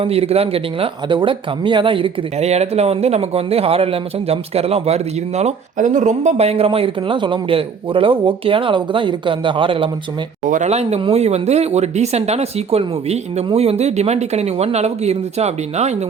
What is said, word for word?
வந்து இருக்குதான்னு கேட்டிங்கன்னா அதை விட கம்மியாக தான் இருக்குது. நிறைய இடத்துல வந்து நமக்கு வந்து ஹாரர் எலிமெண்ட்ஸ் வந்து ஜம்ப் ஸ்கேர்லாம் வருது, இருந்தாலும் அது வந்து ரொம்ப பயங்கரமாக இருக்குன்னுலாம் சொல்ல முடியாது. ஓரளவு ஓகேயான அளவுக்கு தான் இருக்குது அந்த ஹாரர் எலிமெண்ட்ஸுமே. ஓவராலாக இந்த மூவி வந்து ஒரு டீசென்டான சீக்வல் மூவி. இந்த மூவி வந்து டிமாண்டி கணினி ஒன் அளவுக்கு இருந்துச்சா அப்படின்னா இந்த